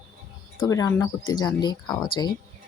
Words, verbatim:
তবে রান্না করতে জানলে খাওয়া যায়।